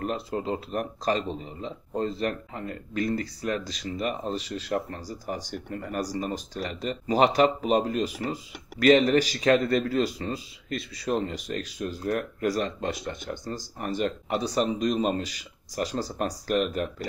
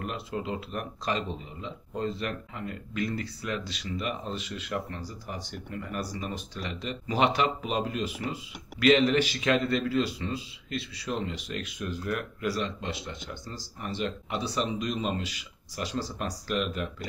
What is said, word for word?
Sonra da ortadan kayboluyorlar. O yüzden hani bilindik siteler dışında alışveriş yapmanızı tavsiye etmem. En azından o sitelerde muhatap bulabiliyorsunuz. Bir yerlere şikayet edebiliyorsunuz. Hiçbir şey olmuyorsa Ekşi Sözlüğe rezalet başlığı açarsınız. Ancak adı sanı duyulmamış saçma sapan sitelerden böyle